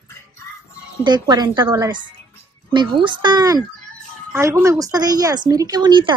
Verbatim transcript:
de cuarenta dólares. Me gustan. Algo me gusta de ellas. Miren qué bonita.